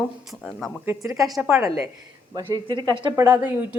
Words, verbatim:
നമുക്ക് ഇച്ചിരി കഷ്ടപ്പാടല്ലേ, പക്ഷേ ഇച്ചിരി കഷ്ടപ്പെടാതെ യൂട്യൂബ്